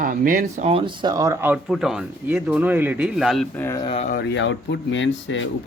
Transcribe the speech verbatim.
हाँ, mains on और output on, ये दोनों एलईडी लाल और ये आउटपुट मेंस